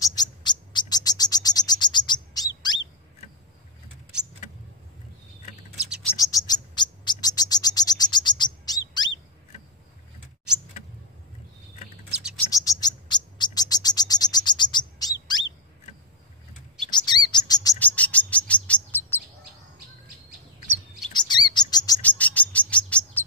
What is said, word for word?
(no speech)